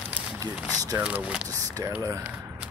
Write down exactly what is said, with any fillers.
Getting Stella with the Stella.